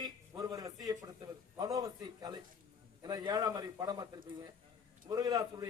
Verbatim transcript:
ஒருவரை வசியப்படுத்துவது மனோவசி கலை. ஏன்னா ஏழாம் அறிவு படமா திருப்பீங்க. முருகதாசுடைய